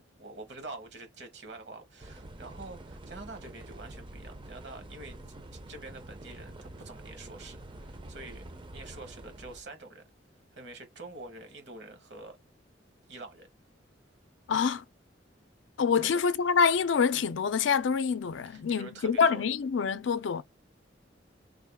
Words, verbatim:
我我不知道，我只是这题外话了。然后加拿大这边就完全不一样，加拿大因为这边的本地人他不怎么念硕士，所以念硕士的只有三种人，分别是中国人、印度人和伊朗人。啊，我听说加拿大印度人挺多的，现在都是印度人。你印度人特们学校里别多。面印度人多不多？